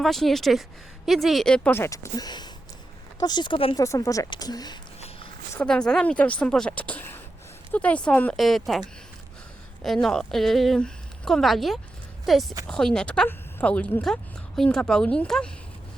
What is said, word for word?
Właśnie jeszcze więcej porzeczki. To wszystko tam to są porzeczki. Wszystko tam za nami to już są porzeczki. Tutaj są te no konwalie. To jest choineczka, Paulinka. Choinka Paulinka.